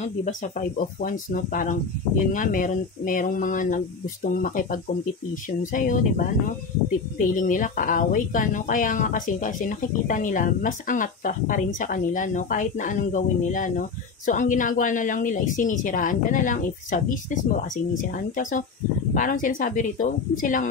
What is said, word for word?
Di ba sa five of wands, no? Parang, yun nga, meron, merong mga gustong makipag-competition sa'yo, di ba, no? Feeling nila kaaway ka, no? Kaya nga kasi, kasi nakikita nila, mas angat ka pa rin sa kanila, no? Kahit na anong gawin nila, no? So, ang ginagawa na lang nila, is sinisiraan ka na lang. If sa business mo, kasi sinisiraan ka. So, parang sinasabi rito, silang